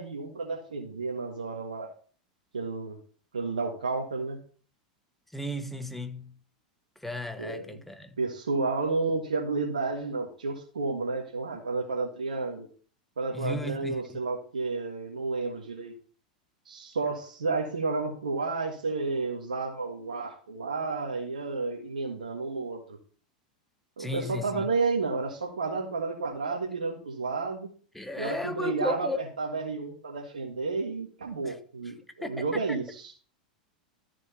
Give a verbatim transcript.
R um pra defender nas horas lá, que ele, pra ele dar o counter, né? Sim, sim, sim. Caraca, O cara. pessoal não tinha habilidade, não. Tinha os combos, né? Tinha um quadrado, quadrado, triângulo, quadrado, quadrado, sei Justo. lá o que, não lembro direito. Só se- aí você jogava pro ar, aí você usava o arco lá, ia emendando um no outro. O Sim, pessoal sim, tava sim. nem aí, não. Era só quadrado, quadrado, quadrado, e virando pros lados. Na hora É que uma brilhava, coisa. apertava R um para defender e acabou. O jogo é isso.